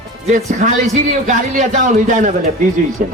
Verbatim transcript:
যে খালি সিঁড়ি গাড়ি লিয়ে যাওয়া হয়ে যায় না বলে ব্রিজ হয়েছে।